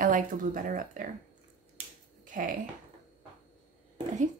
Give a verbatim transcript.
I like the blue better up there. Okay. I think